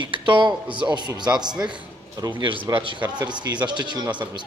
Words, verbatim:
I kto z osób zacnych, również z braci harcerskich, zaszczycił nas na tym spotkaniu?